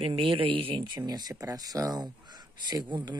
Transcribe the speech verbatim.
Primeiro aí, gente, a minha separação. Segundo,